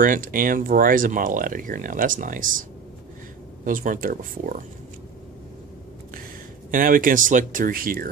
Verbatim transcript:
Sprint and Verizon model added here now. That's nice. Those weren't there before. And now we can select through here.